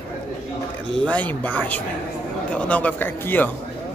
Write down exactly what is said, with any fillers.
Lá embaixo, velho. Então não, vai ficar aqui, ó.